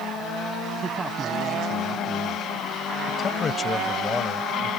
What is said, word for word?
Keep off my legs. The temperature of the water